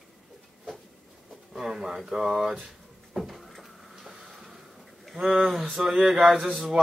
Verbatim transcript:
Oh my god. Uh, so yeah guys, this is what